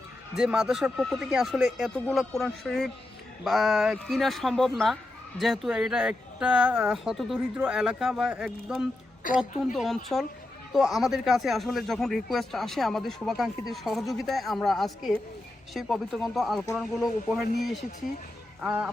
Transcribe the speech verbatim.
যে মাদ্রাসার পক্ষ থেকে আসলে এতগুলো কোরআন শরীফ বা কিনা সম্ভব না, যেহেতু এটা একটা হতদরিদ্র এলাকা বা একদম প্রত্যন্ত অঞ্চল। তো আমাদের কাছে আসলে যখন রিকোয়েস্ট আসে আমাদের শুভাকাঙ্ক্ষীদের সহযোগিতায় আমরা আজকে সেই পবিত্র গ্রন্থ আল কোরআনগুলো উপহার নিয়ে এসেছি।